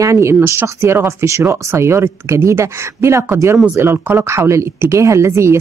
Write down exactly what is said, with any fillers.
يعني أن الشخص يرغب في شراء سيارة جديدة بلا قد يرمز إلى القلق حول الاتجاه الذي